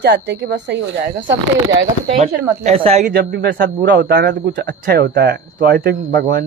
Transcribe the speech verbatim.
चाहते कि बस सही हो जाएगा, सब सही हो जाएगा, तो टेंशन मत ले। ऐसा है कि जब भी मेरे साथ बुरा होता है ना तो कुछ अच्छा ही होता है, तो आई थिंक भगवान